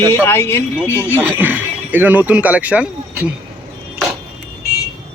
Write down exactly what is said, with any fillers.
A I N P U, এটা নতুন collection.